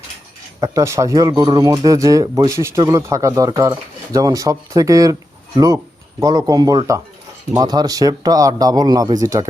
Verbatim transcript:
একটা শাহিওয়াল গরুর মধ্যে যে বৈশিষ্ট্যগুলো থাকা দরকার, যেমন সব থেকে লুক, গলকম্বলটা, মাথার শেপটা আর ডাবল নাভি যেটাকে